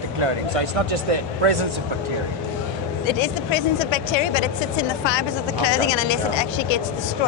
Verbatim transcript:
clothing. So it's not just the presence of bacteria. It is the presence of bacteria, but it sits in the fibers of the clothing, okay. and unless yeah. it actually gets destroyed.